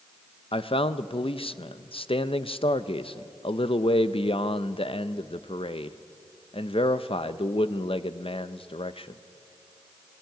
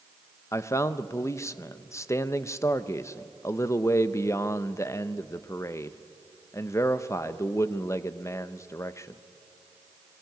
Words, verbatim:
I found a policeman standing stargazing a little way beyond the end of the parade, and verified the wooden-legged man's direction.